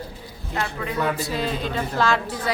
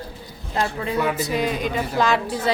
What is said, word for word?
তারপরে হচ্ছে এটা ফ্ল্যাট ডিজাইন